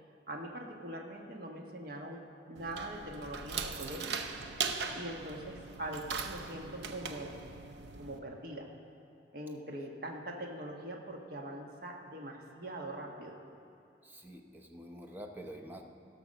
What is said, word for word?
A mí particularmente no me enseñaron nada de tecnología en el colegio y entonces a veces me siento como, como perdida entre tanta tecnología porque avanza demasiado rápido. Sí, es muy, muy rápido y más.